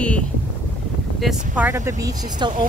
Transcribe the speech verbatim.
This part of the beach is still open.